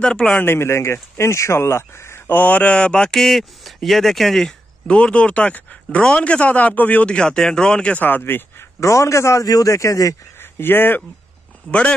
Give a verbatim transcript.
इधर प्लांट नहीं मिलेंगे इंशाल्लाह। और बाकी ये देखें जी, दूर दूर तक ड्रोन के साथ आपको व्यू दिखाते हैं, ड्रोन के साथ भी, ड्रोन के साथ व्यू देखें जी, ये बड़े